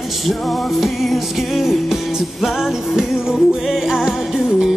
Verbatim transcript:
It sure feels good to finally feel the way I do.